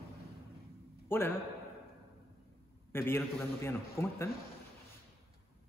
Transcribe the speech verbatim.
Hola, me pidieron tocando piano. ¿Cómo están?